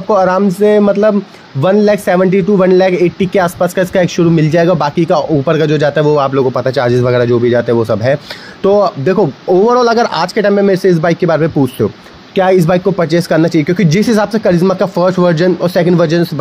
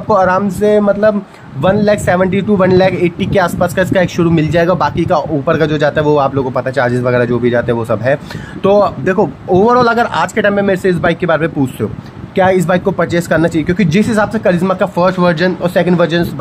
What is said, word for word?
आपको आराम से मतलब one lakh seventy two one lakh eighty के आसपास का इसका एक शुरू मिल जाएगा। बाकी का ऊपर का जो जाता है वो आप लोगों को पता, चार्जेस वगैरह जो भी जाते हैं वो सब है। तो देखो ओवरऑल अगर आज के टाइम में मेरे से इस बाइक के बारे में पूछते हो क्या इस बाइक को परचेस करना चाहिए, क्योंकि जिस हिसाब से करिश्मा का फर्स्ट वर्जन और सेकंड वर्जन